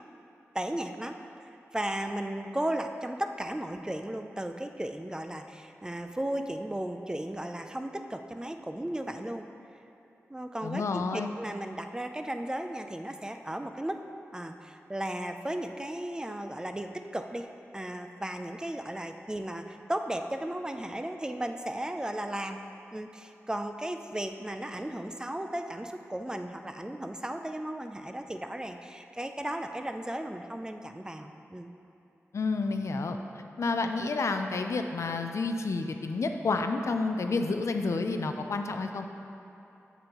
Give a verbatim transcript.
tẻ nhạt lắm. Và mình cô lập trong tất cả mọi chuyện luôn, từ cái chuyện gọi là à, vui, chuyện buồn, chuyện gọi là không tích cực cho mấy cũng như vậy luôn. Còn Đúng với cái rồi. chuyện mà mình đặt ra cái ranh giới nha, thì nó sẽ ở một cái mức à, là với những cái à, gọi là điều tích cực đi, à, và những cái gọi là gì mà tốt đẹp cho cái mối quan hệ đó thì mình sẽ gọi là làm. Ừ. Còn cái việc mà nó ảnh hưởng xấu tới cảm xúc của mình, hoặc là ảnh hưởng xấu tới cái mối quan hệ đó, thì rõ ràng cái cái đó là cái ranh giới mà mình không nên chạm vào. Ừ. Ừm, mình hiểu. Mà bạn nghĩ là cái việc mà duy trì cái tính nhất quán trong cái việc giữ ranh giới thì nó có quan trọng hay không?